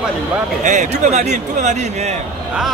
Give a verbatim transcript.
Eh, tupe madini, tupe madini eh.